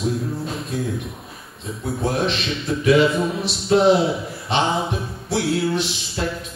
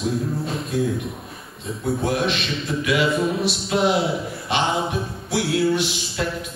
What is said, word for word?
We'll forget that we worship the devil's bird, and that we respect